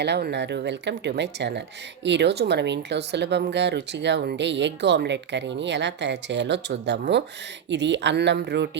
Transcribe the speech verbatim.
ఎలా ఉన్నారు? Welcome to my channel. ఈరోజు మనం ఇంట్లో సులభంగా రుచిగా ఉండే ఎగ్ ఆమ్లెట్ కర్రీని ఎలా తయారు చేయాలో చూద్దాము. ఇది అన్నం, రోటీ,